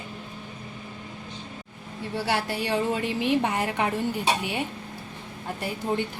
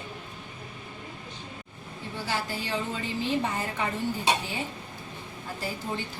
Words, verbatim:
हे बघा आता ही अळूवडी मी बाहेर काढून घेतली आहे. आता ही थोडी